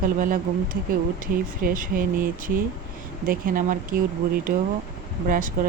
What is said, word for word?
সকালবেলা ঘুম থেকে উঠেই ফ্রেশ হয়ে নিয়েছি। দেখেন আমার কিউট বুড়িটো ব্রাশ করে